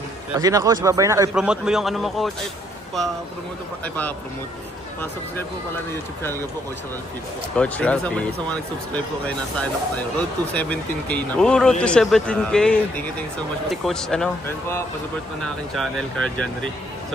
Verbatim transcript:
Kasi na coach, babay na. Ay, promote mo yung ano mo coach. Ay, pa-promote pa, ay pa-promote. Pa-subscribe po pala ng YouTube channel ko po, Coach Ralphie po. Coach Ralphie. Thank you so much sa mga nag-subscribe po kayo. Nasa ano po tayo. Road to seventeen K na po. Oh, road to seventeen K. Uh, thank you, thank you so much. Si Coach, ano? Ayun po, pa-support po na aking channel, Car Janry.